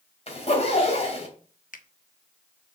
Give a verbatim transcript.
(no speech)